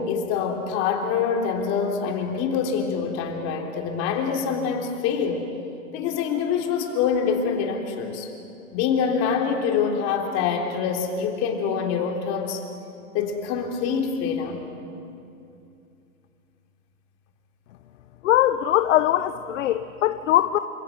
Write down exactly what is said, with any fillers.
Is the partner themselves, I mean, people change over time, right? Then the marriages sometimes fail because the individuals grow in a different directions. Being unmarried, you don't have that risk. You can grow on your own terms with complete freedom. Well, growth alone is great, but growth with